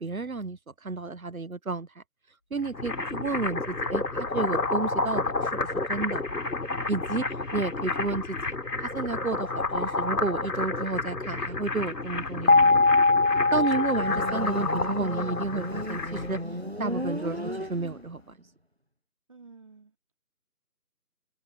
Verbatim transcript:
别人让你所看到的他的一个状态。所以你可以去问问自己，哎，他这个东西到底是不是真的？以及你也可以去问自己，他现在过得好真实，如果我一周之后再看，还会对我重不重要吗？当你问完这三个问题之后，你一定会发现，其实大部分就是说其实没有任何关系。嗯。